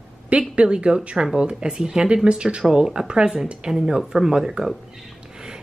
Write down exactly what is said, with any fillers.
Big Billy Goat trembled as he handed Mister Troll a present and a note from Mother Goat.